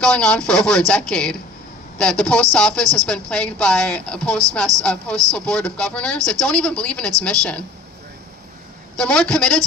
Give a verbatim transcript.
going on for over a decade, that the post office has been plagued by a, postmas- a postal board of governors that don't even believe in its mission. They're more committed to